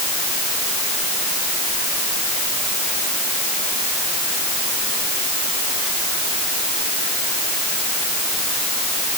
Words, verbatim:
(no speech)